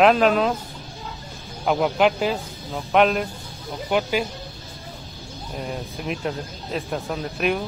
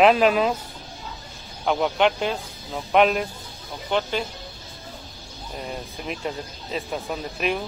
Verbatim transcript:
arándanos, aguacates, nopales, ocote, eh, semitas de, estas son de trigo.